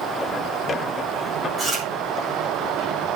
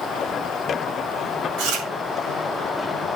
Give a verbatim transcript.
(no speech)